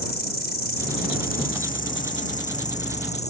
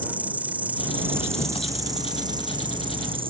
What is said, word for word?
(no speech)